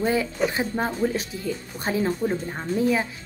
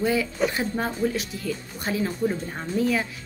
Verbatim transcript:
والخدمة والاجتهاد، وخلينا نقولوا بالعامية